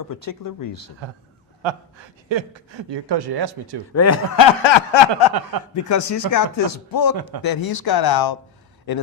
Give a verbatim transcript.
a particular reason? Yeah, because you asked me to. Because he's got this book that he's got out